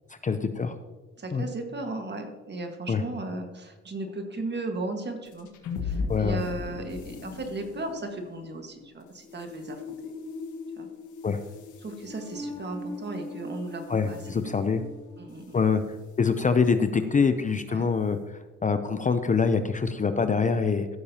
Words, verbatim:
Ça casse des peurs. Ça Ouais. casse des peurs, hein, ouais et heu, Ouais. franchement, heu, tu ne peux que mieux grandir, tu vois? Ouais, Et ouais. heu et et en fait, les peurs, ça fait grandir aussi, tu vois? Si tu arrives à les affronter, tu vois? Ouais. Je trouve que ça, c'est super important et qu'on nous l'apprend Ouais, pas les assez. observer. Mmh mh, mmh. Ouais, ouais. Les observer, les détecter et puis justement, heu heu, comprendre que là, il y a quelque chose qui va pas derrière et